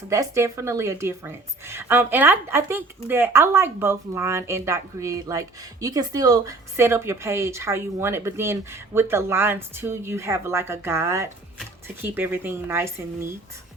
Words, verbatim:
That's definitely a difference. Um, and I, I think that I like both line and dot grid. Like, you can still set up your page how you want it, but then with the lines too, you have like a guide to keep everything nice and neat.